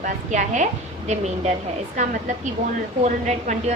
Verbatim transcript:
पास क्या है, रिमाइंडर है। इसका मतलब कि फोर हंड्रेड ट्वेंटी और